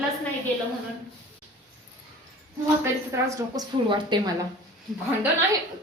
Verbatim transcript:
नाही गेलं म्हणून म्हातारीचा त्रास डोकंच फुल वाटते मला. भांडण आहे